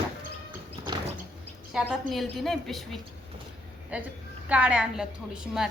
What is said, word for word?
शेतात नेलती नाही पिशवी, त्याच्यात काड्या आणल्यात थोडीशी